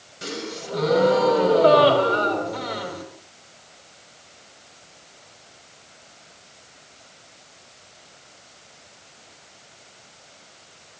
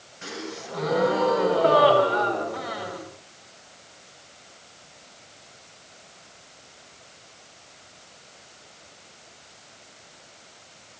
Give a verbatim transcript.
Mm.